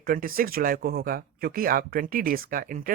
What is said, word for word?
छब्बीस जुलाई को होगा, क्योंकि आप बीस डेज का इंटरेस्ट